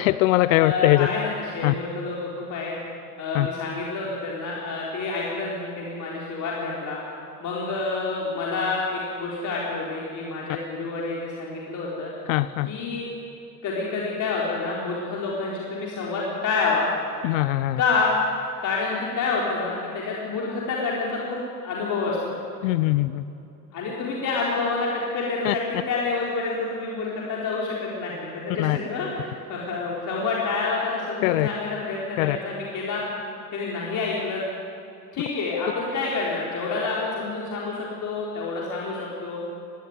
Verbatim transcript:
हे तुम्हाला काय वाटतं अ, ह्याच्यात? आहे ना तसे हां, वृद्ध लोकं खूप आहेत. अ, हां, मी सांगितलं होतं त्यांना अ, ते ऐकलं नाही. त्यांनी माझ्याशी वाद घातला. मग अ, मला एक गोष्ट आठवली, की हां, माझ्या गुरुवर्यांनी सांगितलं होतं, हां, हां, की कधी-कधी काय होतं ना, मूर्ख लोकांशी तुम्ही संवाद टाळावा. हां, हां, हां. का? कारण की काय होतं ना, की त्याच्यात मूर्खता करण्याचा खूप अनुभव असतो. हं, हं, हं, हं. आणि तुम्ही त्या अनुभवाला टक्कल देण्यासाठी त्या लेव्हलपर्यंत तुम्ही मूर्खता जाऊ शकत नाही. तर त्याच्या नाही. संग संवाद टाळावा, त्याला समजून खरं आहे, सांगायचा प्रयत्न खरं आहे. करायचा. मी केला, त्याने नाही ऐकलं. ठीक आहे, आपण काय करणार? जेवढ्याला आपण समजून सांगू शकतो, तेवढं सांगू शकतो.